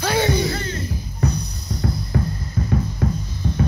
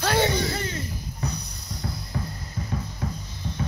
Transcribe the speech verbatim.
(no speech)